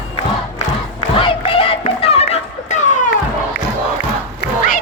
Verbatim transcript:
Ay, tiyan! Bitaw na! Bitaw! Ay,